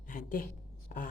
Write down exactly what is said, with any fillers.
Hadi.